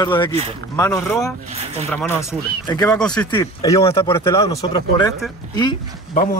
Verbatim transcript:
Dos equipos, manos rojas contra manos azules. ¿En qué va a consistir? Ellos van a estar por este lado, nosotros por este, y vamos